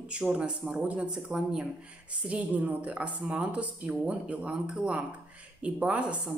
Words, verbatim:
черная смородина, цикламен. Средние ноты османтус, пион, иланг, иланг. И база